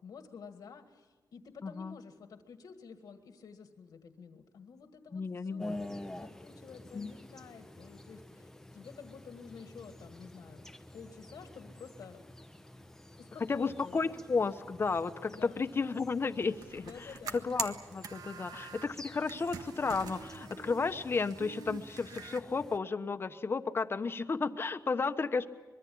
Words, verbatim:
мозг, глаза, и ты потом не Ага. можешь, вот отключил телефон и все, и заснул за пять минут. Оно вот это вот Не, я не все могу. накручивается, мелькает. э, то есть тебе как будто нужно еще там, не знаю, полчаса, чтобы просто Хотя бы успокоиться. успокоить мозг, да, вот как-то прийти в равновесие. Да-да-да. Согласна, да-да-да. Это, кстати, хорошо вот с утра, ну, открываешь ленту, еще там все, все, все, хопа, уже много всего, пока там еще позавтракаешь,